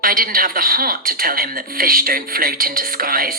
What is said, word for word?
I didn't have the heart to tell him that fish don't float into skies.